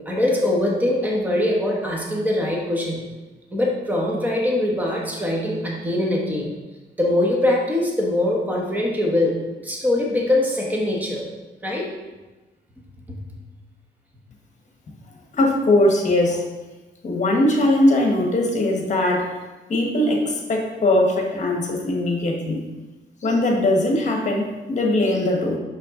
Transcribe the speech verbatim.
Adults overthink and worry about asking the right question. But prompt writing rewards writing again and again. The more you practice, the more confident you will. It slowly becomes second nature, right? Of course, yes. One challenge I noticed is that people expect perfect answers immediately. When that doesn't happen, they blame the tool.